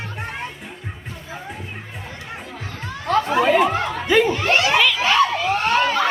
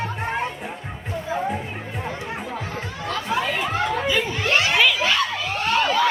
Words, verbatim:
ยิง